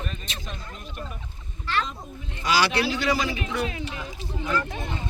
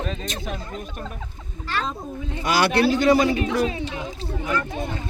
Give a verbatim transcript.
ఆకెందుకురా మనకి ఇప్పుడు